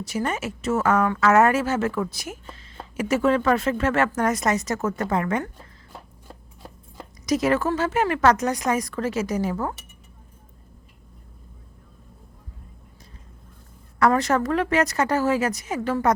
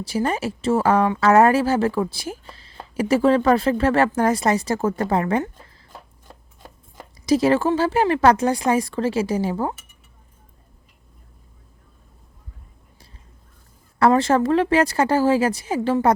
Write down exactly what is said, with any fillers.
করছি না, একটু আড়াআড়িভাবে করছি, এতে করে পারফেক্টভাবে আপনারা স্লাইসটা করতে পারবেন। ঠিক এরকমভাবে আমি পাতলা স্লাইস করে কেটে নেব। আমার সবগুলো পেঁয়াজ কাটা হয়ে গেছে, একদম